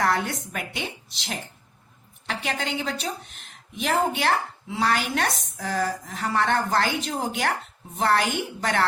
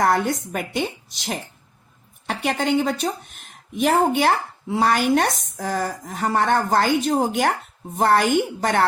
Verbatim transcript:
इकतालीस बटे छह। अब क्या करेंगे बच्चों, यह हो गया माइनस हमारा y जो हो गया y बराबर